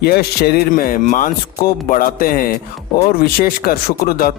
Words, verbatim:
यह शरीर में मांस को बढ़ाते हैं और विशेषकर शुक्र धातु